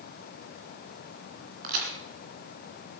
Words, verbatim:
(no speech)